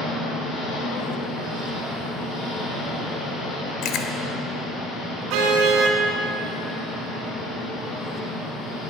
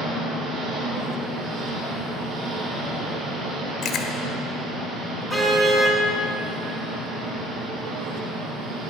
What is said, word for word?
(no speech)